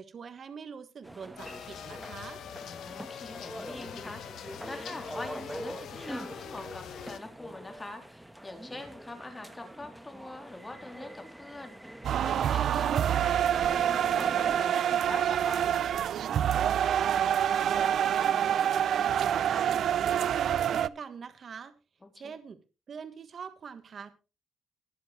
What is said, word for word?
ช่วยให้ไม่รู้สึกโดนจับผิดนะคะนี่นะคะถ้าหากว่าอยากจะเลือกกิจกรรมที่เหมาะกับแต่ละกลุ่มนะคะอย่างเช่นทำอาหารกับครอบครัวหรือว่าเดินเล่นกับเพื่อนกันนะคะเช่นเพื่อนที่ชอบความท้า